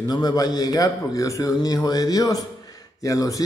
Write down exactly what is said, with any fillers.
No me va a llegar porque yo soy un hijo de Dios y a los hijos